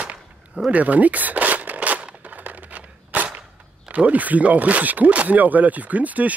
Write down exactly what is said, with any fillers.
Ja, der war nix. Ja, die fliegen auch richtig gut, die sind ja auch relativ günstig.